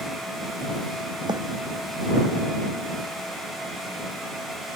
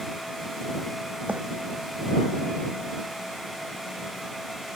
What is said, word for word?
(no speech)